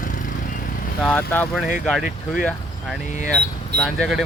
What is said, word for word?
तर आता आपण हे गाडीत ठेवूया आणि लांजाकडे